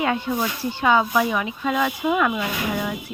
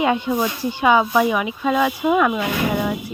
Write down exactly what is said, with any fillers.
আশা করছি সবাই অনেক ভালো আছো, আমি অনেক ভালো আছি।